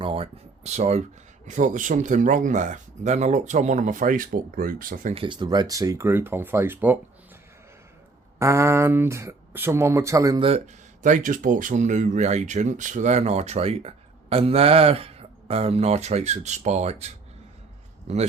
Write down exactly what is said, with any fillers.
Right, so I thought there's something wrong there. Then I looked on one of my Facebook groups, I think it's the Red Sea group on Facebook, and someone was telling that they just bought some new reagents for their nitrate, and their um, nitrates had spiked. And this